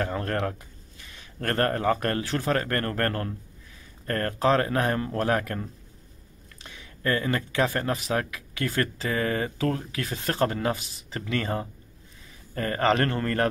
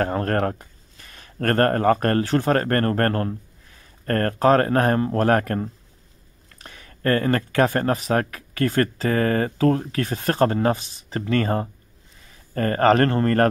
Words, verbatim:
عن غيرك. غذاء العقل شو الفرق بينه وبينهم؟ قارئ نهم ولكن انك تكافئ نفسك، كيف كيف الثقة بالنفس تبنيها، اعلنه ميلاد